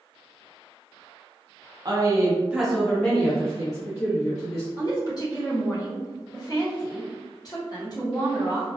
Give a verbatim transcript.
I pass over many other things peculiar to this. On this particular morning, the fancy took them to wander off